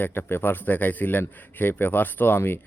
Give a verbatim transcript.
একটা পেপারস দেখাইছিলেন, সেই পেপারস তো আমি